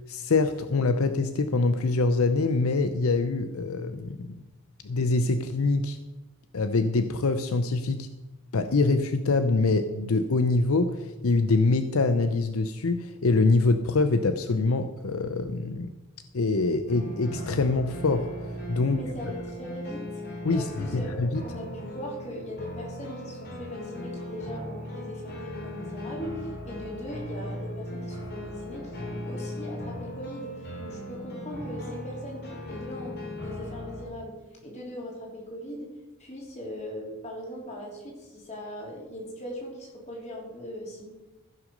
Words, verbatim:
Certes, on l'a pas testé pendant plusieurs années, mais il y a eu euh, des essais cliniques avec des preuves scientifiques pas irréfutables, mais de haut niveau. Il y a eu des méta-analyses dessus, et le niveau de preuve est absolument euh, est, est extrêmement fort. Donc, mais ça allait très vite. Oui, c'est très vite. On a pu voir qu'il y a des personnes qui se sont fait vacciner qui déjà ont eu des effets indésirables, et de deux, il y a des personnes qui se sont fait vacciner qui ont aussi attrapé le Covid. Donc, je peux comprendre que ces personnes qui, de un, ont des effets indésirables, et de deux, ont attrapé le Covid, puissent, euh, par exemple, par la suite, si ça, il y a une situation qui se reproduit un peu, euh, si